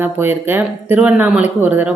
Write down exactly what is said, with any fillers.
நான் போயிருக்கேன். திருவண்ணாமலைக்கு ஒரு தடவை